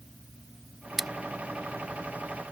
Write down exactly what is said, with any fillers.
(no speech)